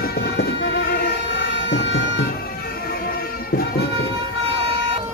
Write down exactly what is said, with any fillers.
(no speech)